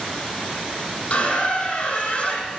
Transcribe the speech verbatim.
(no speech)